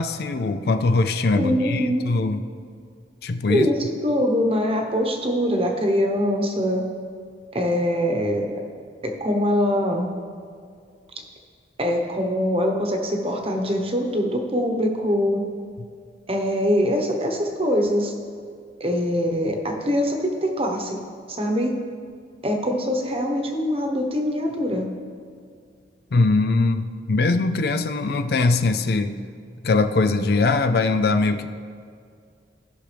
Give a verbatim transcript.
assim, o quanto o rostinho é Sim. bonito, tipo isso. Isso tudo, né? A postura da criança, é, é como ela, é como ela consegue se portar diante do, do público, é, essa- essas coisas. É, a criança tem que ter classe, sabe? É como se fosse realmente um adulto em miniatura. Hum, mesmo criança não, não tem assim esse, aquela coisa de ah, vai andar meio que